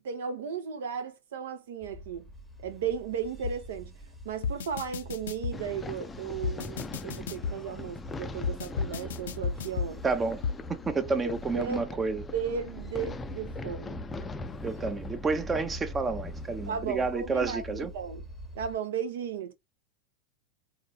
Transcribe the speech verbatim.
Tem alguns lugares que são assim aqui. É bem, bem interessante. Mas por falar em comida, eu, eu, eu vou ter que fazer a música depois dessa conversa. Eu tô aqui, ó. Tá bom. Eu também vou comer é alguma coisa. Eu também. Depois então a gente se fala mais, Karina. Tá. Obrigado aí pelas dicas, viu? Então. Tá bom, beijinho.